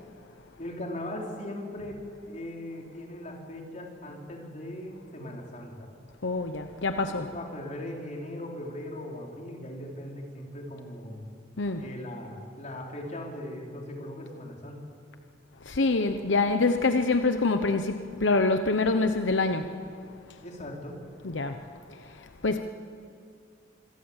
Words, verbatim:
El carnaval siempre eh, tiene las fechas antes de Semana Santa. Oh, ya, ya pasó. A febrero, enero, febrero o abril, y ahí depende siempre como mm. eh, la, la fecha donde, donde se coloca Semana Santa. Sí, ya, entonces casi siempre es como los primeros meses del año. Exacto. Ya, pues